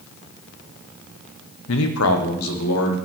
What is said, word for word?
Many problems of Lord